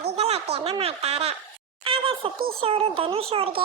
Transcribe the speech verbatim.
ಗೆಳತಿಯನ್ನ ಮಾಡ್ತಾರ. ಆಗ ಸತೀಶ್ ಅವರು ಧನುಷ್ ಅವ್ರಿಗೆ